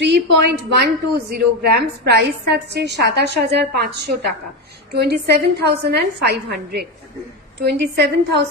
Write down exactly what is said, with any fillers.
three point one two zero grams, price থাকছে সাতাশ হাজার পাঁচশো টাকা, twenty seven thousand five hundred twenty seven thousand